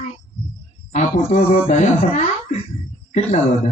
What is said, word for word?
આ પુત્રો જોતા કેટલા હતા